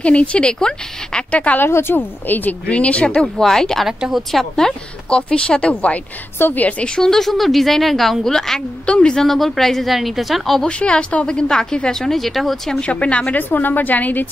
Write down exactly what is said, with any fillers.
দেখে নিচ্ছি। দেখুন একটা কালার হচ্ছে এই যে গ্রিনের সাথে হোয়াইট, আর একটা হচ্ছে আপনার কফির সাথে হোয়াইট। সো ভিউয়ার্স এই সুন্দর সুন্দর ডিজাইনার গাউনগুলো একদম রিজনেবল প্রাইসে যারা নিতে চান অবশ্যই আসতে হবে কিন্তু আঁখি ফ্যাশনে, যেটা হচ্ছে আমি শপের নাম এড্রেস ফোন নাম্বার জানিয়ে দিচ্ছি।